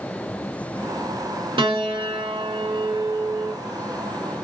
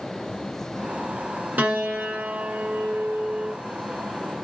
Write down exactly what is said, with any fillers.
(no speech)